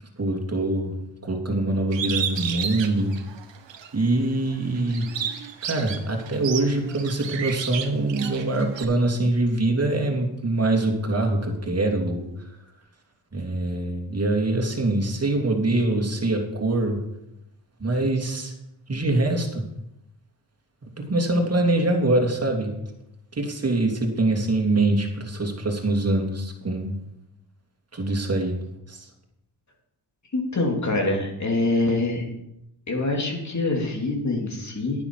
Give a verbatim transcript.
Pô, eu tô colocando uma nova vida no mundo. E, cara, até hoje, pra você ter noção, o meu maior plano assim de vida é mais o carro que eu quero. E aí, assim, sei o modelo, sei a cor, mas de resto, eu tô começando a planejar agora, sabe? O que que você você tem assim em mente para os seus próximos anos com tudo isso aí? Então, cara, é, eu acho que a vida em si.